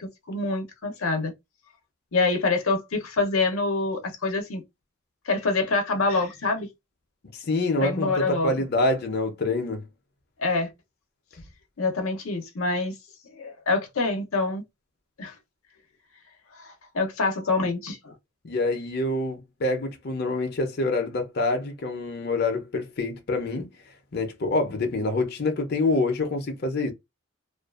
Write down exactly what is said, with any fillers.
eu fico muito cansada. E aí parece que eu fico fazendo as coisas assim, quero fazer pra acabar logo, sabe? Sim, não Pra é ir com embora tanta logo. qualidade, né, o treino. É, exatamente isso. Mas é o que tem, então é o que faço atualmente. E aí eu pego, tipo, normalmente esse horário da tarde, que é um horário perfeito pra mim, né? Tipo, óbvio, depende da rotina que eu tenho hoje, eu consigo fazer isso.